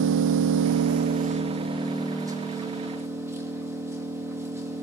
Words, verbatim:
(no speech)